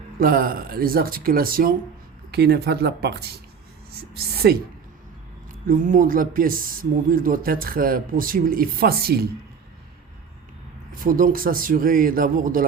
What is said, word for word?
la, les articulations qui ne font la partie. C. Le mouvement de la pièce mobile doit être possible et facile. Il faut donc s'assurer d'avoir de la